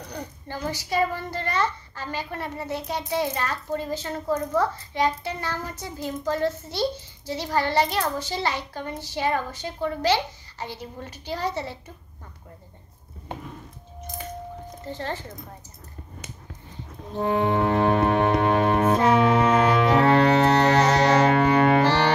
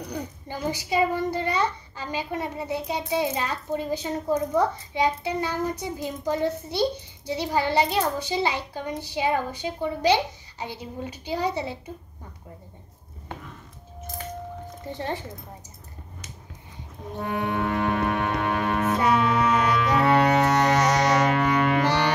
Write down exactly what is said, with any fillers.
नमस्कार बंधुरा आमी एखन आपनादेरके एकटा राग परिवेशन करब। रागटार नाम हच्छे भीमपलश्री। यदि भालो लागे अवश्यई लाइक कमेंट शेयर अवश्यई करबेन और यदि भूल त्रुटि हय ताहले एकटु माफ करे देबेन। तो चलो शुरू करा जाक।